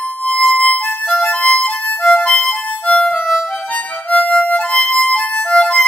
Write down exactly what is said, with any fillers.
(no speech)